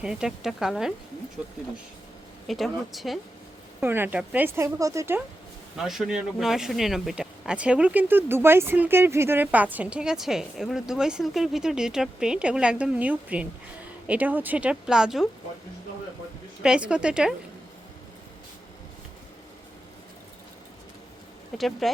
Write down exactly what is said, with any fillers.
এটা একটা কালার ছত্রিশ, এটা হচ্ছে ওড়নাটা। প্রাইস থাকবে কত? এটা নয়শো নিরানব্বই টাকা। আচ্ছা, এগুলো কিন্তু দুবাই সিল্কের ভিতরে পাচ্ছেন, ঠিক আছে? এগুলো দুবাই সিল্কের ভিতরে ডিজিটাল প্রিন্ট, এগুলো একদম নিউ প্রিন্ট। এটা হচ্ছে এটার প্লাজো। প্রাইস কত এটার? এটার প্রাইস